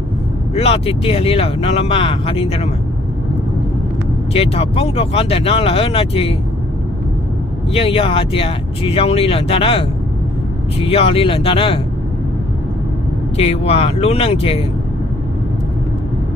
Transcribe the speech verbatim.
lọ thì tiền đi là nó làm ba hai đi đâu mà chỉ thọ phong cho con để nó là nó chỉ nhưng giờ họ thì chỉ dùng đi lần ta đó chỉ do đi lần ta đó chỉ qua luôn năng chỉ